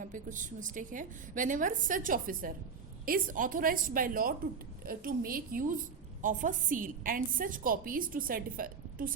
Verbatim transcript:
यहाँ पे कुछ मिस्टेक है. Whenever such officer is authorized by law to to make use of a seal and such copies to certify to